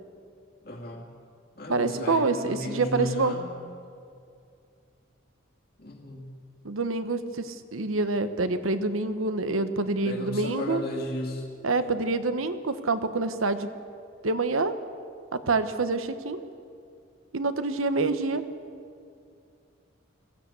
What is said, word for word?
Aham. Ah, que Parece bom, esse, esse dia domingo de parece bom. manhã. Uhum. No domingo se- iria, né, daria pra ir domingo, né, eu poderia ir Daí não precisa pagar domingo. dois dias. É, poderia ir domingo, ficar um pouco na cidade de manhã, à tarde fazer o check-in, e no outro dia, meio-dia,